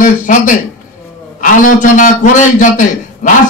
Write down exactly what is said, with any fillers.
সাথে আলোচনা করেই যাতে রাষ্ট্র